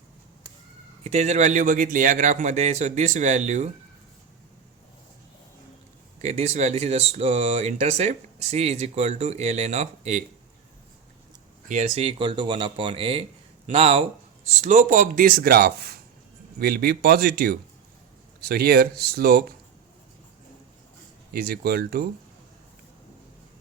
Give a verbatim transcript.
इथे जर व्हॅल्यू बघितली या ग्राफमध्ये, so this value okay this value is the uh, intercept c is equal to ln of a. Here c equal to one upon a. Now slope of this graph will be positive, so here slope is equal to